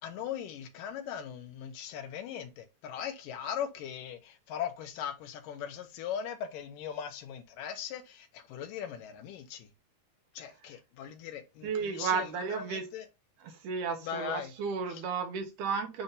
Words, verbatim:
a noi il Canada non, non ci serve a niente, però è chiaro che farò questa, questa conversazione perché il mio massimo interesse è quello di rimanere amici. Cioè, che voglio dire... Sì, guarda, io ho visto... Sì, assurdo, assurdo. Ho visto anche